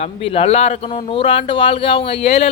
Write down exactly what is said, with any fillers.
தம்பி நல்லா இருக்கணும், நூறாண்டு வாழ்க. அவங்க ஏழு